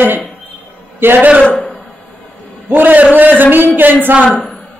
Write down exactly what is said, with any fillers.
हैं कि अगर पूरे रूए जमीन के इंसान